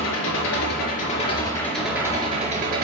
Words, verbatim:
(no speech)